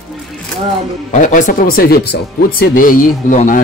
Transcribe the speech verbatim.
Olha, olha só pra você ver, pessoal. Todo C D aí do Leonardo.